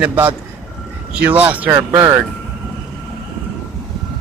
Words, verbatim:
about she lost her bird.